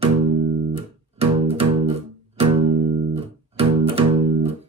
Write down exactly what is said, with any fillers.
(no speech)